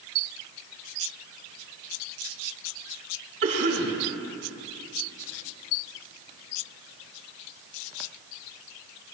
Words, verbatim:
(no speech)